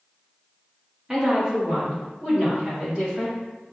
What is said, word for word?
And I, for one, would not have it different.